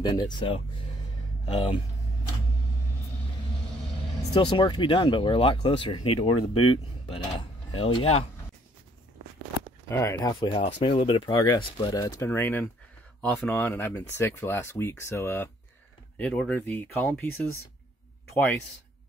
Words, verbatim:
bend it. So um, still some work to be done, but we're a lot closer. Need to order the boot, but uh, hell yeah. All right, halfway house. Made a little bit of progress, but uh, it's been raining off and on, and I've been sick for the last week. So uh, I did order the column pieces twice,